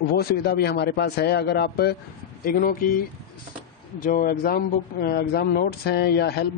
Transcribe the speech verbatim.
वो सुविधा भी हमारे पास है। अगर आप इग्नू की जो एग्ज़ाम बुक एग्ज़ाम नोट्स हैं या हेल्प